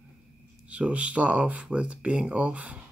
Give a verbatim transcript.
So we'll start off with being off.